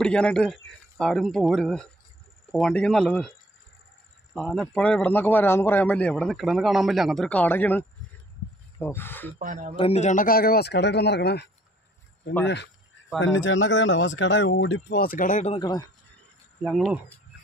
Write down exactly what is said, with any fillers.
പിടിക്കാനായിട്ട് ആരും പോകരുത്, പോകാണ്ടിരിക്കും നല്ലത്. ആന എപ്പോഴും എവിടെ നിന്നൊക്കെ വരാമെന്ന് പറയാൻ പറ്റില്ല, എവിടെ നിൽക്കണമെന്ന് കാണാൻ പറ്റില്ല, അങ്ങനത്തെ ഒരു കാടൊക്കെയാണ്. വെന്നിച്ചേണ്ടൊക്കെ ആകെ വാസ്കാടായിട്ട് നടക്കണേ. വെന്നിച്ചേണ്ടൊക്കെ വേണ്ട വാസ്കാടായി ഓടി വാസ്കാടായിട്ട് നിൽക്കണേ. ഞങ്ങളും